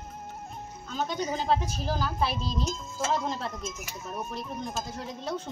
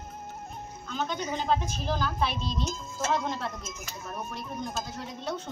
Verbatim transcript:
আমার কাছে ধনেপাতা ছিল না, তাই দিইনি। তোমরা ধনেপাতা দিয়ে করতে পারো, ওপরে একটু ধনেপাতা ঝরে দিলেও